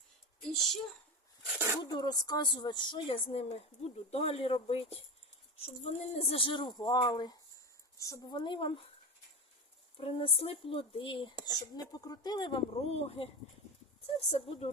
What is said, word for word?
І ще буду розказувати, що я з ними буду далі робити, щоб вони не зажирували, щоб вони вам принесли плоди, щоб не покрутили вам роги. Це все буду